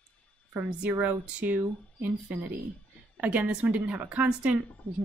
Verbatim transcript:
from zero to infinity. Again, this one didn't have a constant. We can